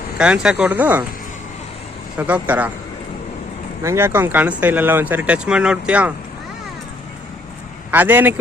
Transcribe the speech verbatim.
Current shock ಹೊಡೆದು ಸತ್ತೋಗ್ತಾರ? ನಂಗೆ ಯಾಕೋ ಹಂಗೆ ಕಾಣಿಸ್ತಾ ಇಲ್ಲಲ್ಲ, ಒಂದ್ಸರಿ ಟಚ್ ಮಾಡಿ ನೋಡ್ತೀಯಾ? ಅದೇನಕ್ಕೆ